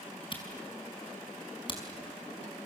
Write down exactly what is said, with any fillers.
(no speech)